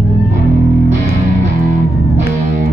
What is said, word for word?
(no speech)